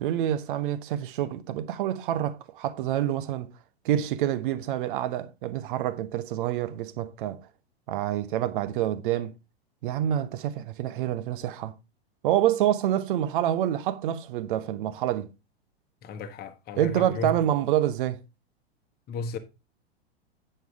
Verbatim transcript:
يقول لي: "أصل أعمل إيه أنت شايف الشغل." طب أنت حاول اتحرك، وحتى ظاهر له مثلًا كرش كده كبير بسبب القعدة، "يا ابني اتحرك أنت لسه صغير جسمك هيتعبك بعد كده قدّام." يا عم أنت شايف إحنا فينا حيلة والّا فينا صحة؟ فهو بس وصّل نفسه لمرحلة، هو اللي حط نفسه في الد في المرحلة دي. عندك حق، عندك أنت حق بقى بتتعامل مع مليون الموضوع ده إزاي؟ بُص